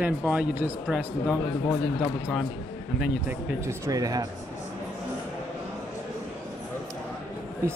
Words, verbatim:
Stand by, you just press the, the volume double time and then you take a picture straight ahead.